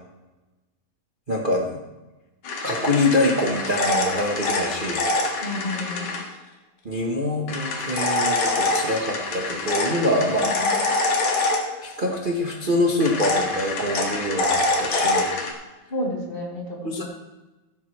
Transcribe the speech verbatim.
なんか角煮大根みたいなのもなかなかできないし、煮物系はちょっと辛かったけど、今はまあ比較的普通のスーパーでも大根を見るようになったし、そうですね、見たこと